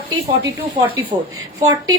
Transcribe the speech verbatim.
forty, forty-two, forty-four, forty,